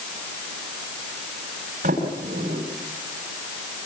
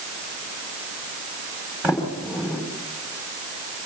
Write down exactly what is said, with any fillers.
(no speech)